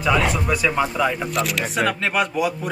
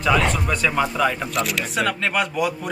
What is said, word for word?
चालीस रुपए से मात्र आइटम चालू है। अपने पास बहुत